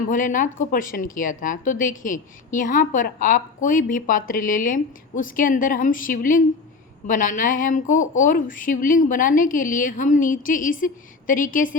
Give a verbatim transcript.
भोलेनाथ को प्रसन्न किया था। तो देखिए यहाँ पर आप कोई भी पात्र ले लें, उसके अंदर हम शिवलिंग बनाना है हमको, और शिवलिंग बनाने के लिए हम नीचे इस तरीके से